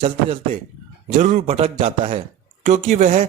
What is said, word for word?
चलते चलते जरूर भटक जाता है, क्योंकि वह